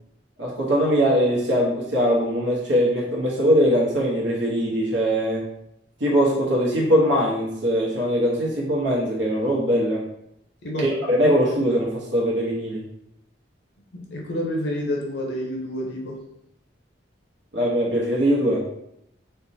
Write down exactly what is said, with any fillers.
Ascoltandomi eh, sti al- questi album, ho messo, cioè, mi ho messo pure le canzoni dei preferiti, cioè, tipo ho ascoltato i Simple Minds, eh, c'erano delle canzoni di Simple Minds che erano proprio belle, che io Tipo, non avrei mai conosciuto se non fosse stato per le vinili. è quella preferita tua degli U due, tipo. La mia preferita di U due.